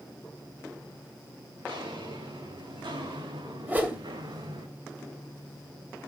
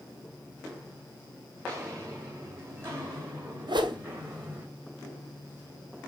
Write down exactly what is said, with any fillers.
(no speech)